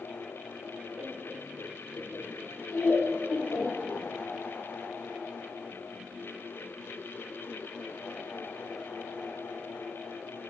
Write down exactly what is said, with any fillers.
(no speech)